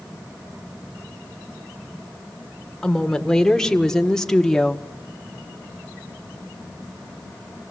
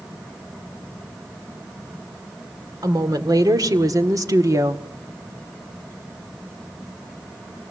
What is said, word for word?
A moment later, she was in the studio.